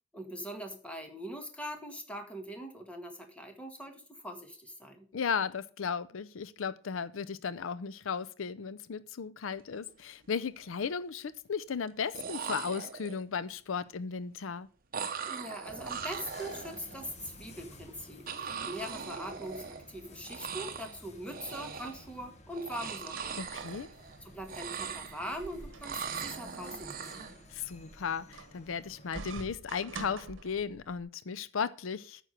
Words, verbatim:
Und besonders bei Minusgraden, starkem Wind oder nasser Kleidung solltest du vorsichtig sein. Ja, das glaube ich. Ich glaube, da würde ich dann auch nicht rausgehen, wenn es mir zu kalt ist. Welche Kleidung schützt mich denn am besten vor Auskühlung beim Sport im Winter? Ja, also am besten schützt das Zwiebelprinzip. Mehrere atmungsaktive Schichten, dazu Mütze, Handschuhe und warme Socken. Okay. So bleibt dein Körper warm und du kannst sicher draußen sein. Super, dann werde ich mal demnächst einkaufen gehen und mich sportlich